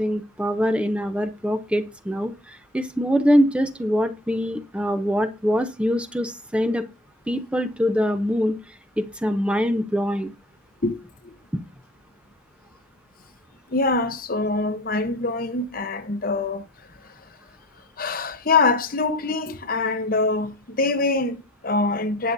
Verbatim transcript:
Having power in our pockets now is more than just what we uh, what was used to send a people to the moon. It's a mind blowing. Yeah, so mind blowing and uh, yeah, absolutely. And uh, they were in, uh, interact